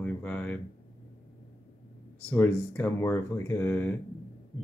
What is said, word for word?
vibe. Swords got more of like a